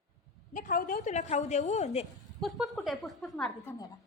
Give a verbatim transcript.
दे खाऊ देऊ तुला खाऊ देऊ दे. फुसफुस कुठे फुसफुस मारते थांबायला.